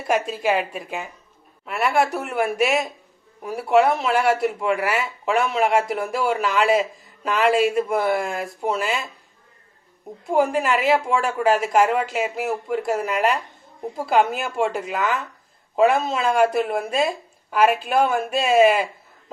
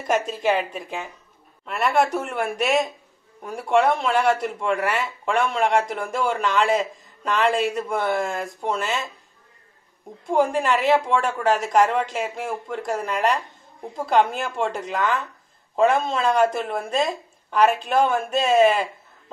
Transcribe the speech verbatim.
கத்திரிக்காய் எடுத்திருக்கேன். மிளகாத்தூள் வந்து வந்து குழம்பு மிளகாத்தூள் போடுறேன். குழம்பு மிளகாத்தூள் வந்து ஒரு நாலு நாலு இது ஸ்பூனு. உப்பு வந்து நிறையா போடக்கூடாது, கருவாட்டில் ஏற்கனவே உப்பு இருக்கிறதுனால உப்பு கம்மியாக போட்டுக்கலாம். குழம்பு மிளகாத்தூள் வந்து அரை கிலோ வந்து